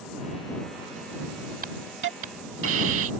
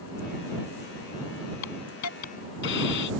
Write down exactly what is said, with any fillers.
(no speech)